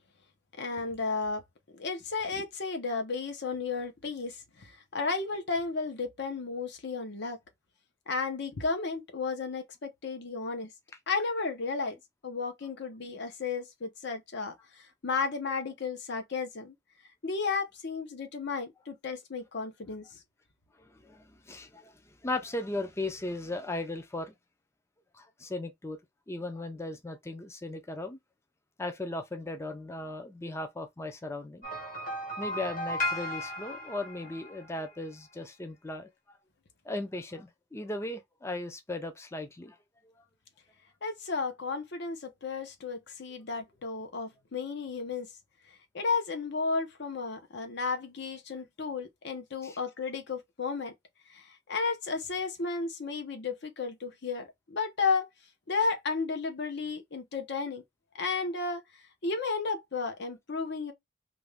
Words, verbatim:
and uh, it, sa- it said uh, based on your pace, arrival time will depend mostly on luck. And the comment was unexpectedly honest. I never realized a walking could be assessed with such a mathematical sarcasm. The app seems determined to test my confidence. Map said your pace is uh, ideal for scenic tour, even when there's nothing scenic around. I feel offended on uh, behalf of my surrounding. Maybe I'm naturally slow, or maybe the app is just impl- impatient. Either way, I sped up slightly. Its uh, confidence appears to exceed that uh, of many humans. It has evolved from a, a navigation tool into a critic of moment, and its assessments may be difficult to hear, but uh, they are undeliberately entertaining, and uh, you may end up uh, improving.